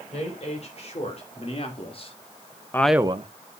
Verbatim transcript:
K H Short, Minneapolis, Iowa.